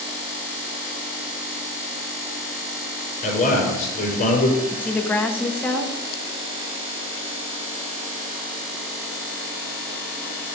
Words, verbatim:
At last, they found it. See the grass mixed out?